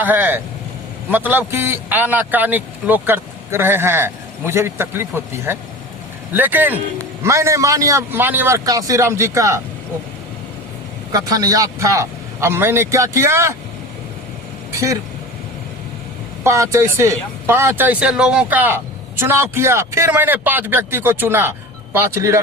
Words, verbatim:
है, मतलब कि आनाकानी लोग कर रहे हैं, मुझे भी तकलीफ होती है। लेकिन मैंने माननीय माननीय काशीराम जी का कथन याद था। अब मैंने क्या किया, फिर पांच ऐसे पांच ऐसे लोगों का चुनाव किया। फिर मैंने पांच व्यक्ति को चुना, पांच लीडर